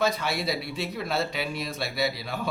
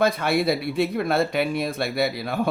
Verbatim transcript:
much higher than you take you another ten years like that you know